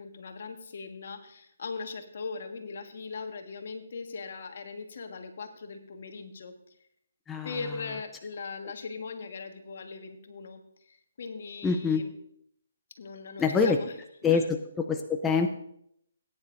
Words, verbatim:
una transenna a una certa ora, quindi la fila praticamente si era era iniziata dalle quattro del pomeriggio Ah, per la la cerimonia che era tipo alle ventuno. Mh-mh. Quindi non non E voi c'era mo avete atteso tutto questo tem